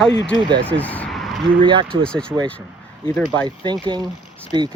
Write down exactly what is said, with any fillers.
How you do this is you react to a situation, either by thinking, speaking,